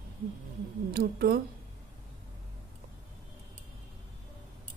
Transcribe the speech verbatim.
দুটো